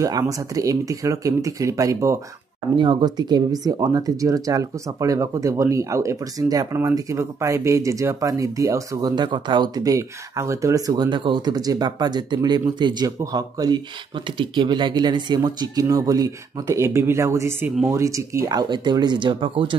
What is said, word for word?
आम साथी एमती खेल केमिति खेली पारिबो। कामिनी अगस्ती केबे भी से अनाथ झीर चाल को सफल हेबाकू देबनी। आउ एपट सीन आपण मान देखिबाकू पाइबे जेजेबापा निधि आ सुगंधा कथा होतिबे। आउ एतेबेले सुगंधा कहउतिबे जे बापा जेते मिले मु से झील को हक करी मते टिके भी लागिलानी से मो चिकी नो बोली मते एबे भी लागुजी से मोरी चिकी। आउ एतेबेले जेजेबापा कहउछ